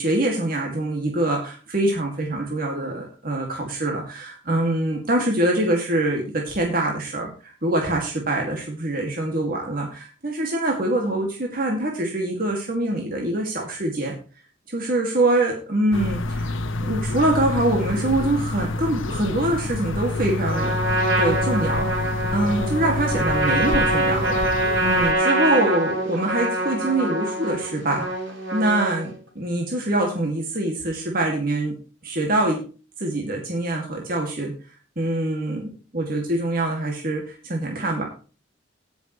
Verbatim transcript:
学业生涯中一个非常非常重要的呃考试了。嗯，当时觉得这个是一个天大的事儿，如果他失败了，是不是人生就完了？但是现在回过头去看，它只是一个生命里的一个小事件，就是说，嗯，除了高考，我们生活中很更很多的事情都非常的重要，嗯，就让它显得没那么重要了。嗯，之后我们还会经历无数的失败，那你就是要从一次一次失败里面学到自己的经验和教训。嗯，我觉得最重要的还是向前看吧。